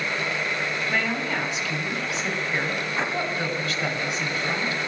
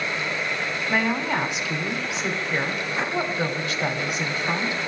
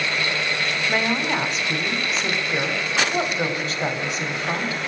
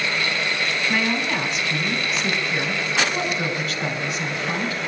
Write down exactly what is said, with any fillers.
May I ask you, said the Parrot, what village that is in front?